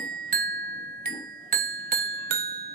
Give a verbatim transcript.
(no speech)